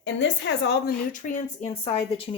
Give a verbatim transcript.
And this has all the nutrients inside that you need.